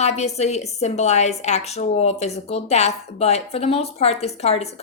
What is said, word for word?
obviously symbolize actual physical death, but for the most part, this card is